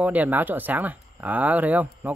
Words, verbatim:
có đèn báo trợ sáng này. Đó, thấy không? Nó